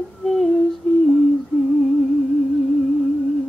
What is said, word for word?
is easy.